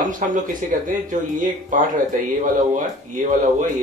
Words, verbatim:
हम हम लोग किसे कहते हैं, जो ये पार्ट रहता है, ये वाला हुआ, ये वाला हुआ, ये